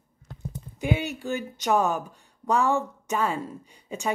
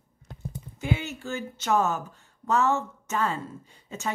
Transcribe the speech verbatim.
Very good job. Well done. The